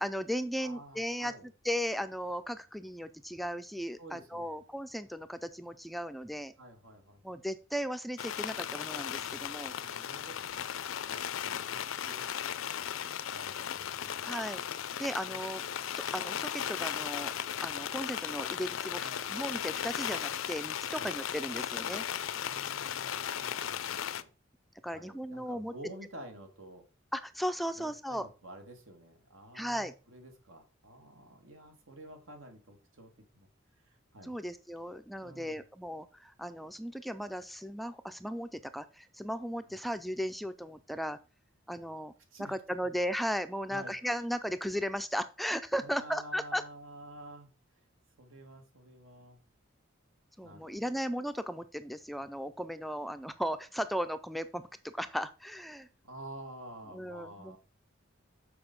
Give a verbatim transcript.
あの、電源ああ、電圧っはい。て、あの、各国によって違うし、そうあの、ですね。コンセントの形も違うので、はいはいはいもうはい。絶対忘れちゃいけなかったものなんですけども。へえ。はい。で、あの、とあの、ソケットが、あのあの、コンセントの入れ口も日本みたいにふたつじゃなくてみっつとかになってるんですよね。だから日はい、本のをなんか持ってても棒みたいのと、あ、そうそうそうそう。棒みたいのとあれですよね。はい。ああ、それですか。ああ、いや、それはかなり特徴的な。はい。そうですよ。なので、うん。もう、あの、その時はまだスマホあ、スマホ持ってたか。スマホ持ってさあ充電しようと思ったら、あの、普通なかったので、はい、もうなんはい。か部屋ん中で崩れました。ああ、それはそれは。そう、なるもういらないものとか持ってるんですよ。あの、お米の、あの、砂糖の米パックとか。ああ、うん、もうまあ